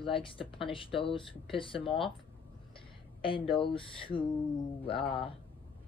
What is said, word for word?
He likes to punish those who piss him off and those who uh,